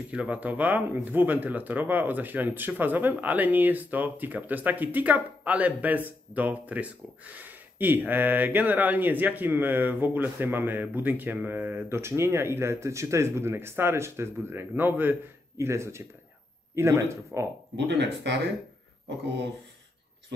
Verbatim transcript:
kilowatowa, dwuwentylatorowa o zasilaniu trzyfazowym, ale nie jest to T-Cup. To jest taki T-Cup, ale bez dotrysku. I e, generalnie z jakim w ogóle tutaj mamy budynkiem do czynienia, ile, czy to jest budynek stary, czy to jest budynek nowy, ile jest ocieplenia? Ile Bud metrów? O. Budynek stary, około